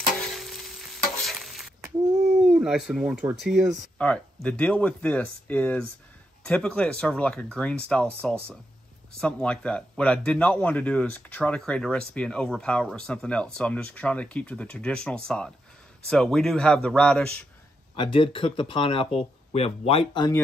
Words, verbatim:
Ooh, nice and warm tortillas. All right, the deal with this is typically it's served like a green style salsa, something like that. What I did not want to do is try to create a recipe and overpower or something else. So I'm just trying to keep to the traditional side. So we do have the radish. I did cook the pineapple. We have white onion.